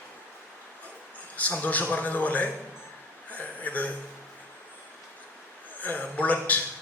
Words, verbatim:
സന്തോഷ് പറഞ്ഞതുപോലെ ഇത് ബുള്ളറ്റ്